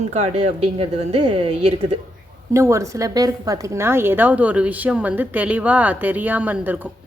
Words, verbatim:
Card அப்படிங்கிறது வந்து இருக்குது. இன்னும் ஒரு சில பேருக்கு பார்த்திங்கன்னா ஏதாவது ஒரு விஷயம் வந்து தெளிவாக தெரியாமல் இருந்திருக்கும்.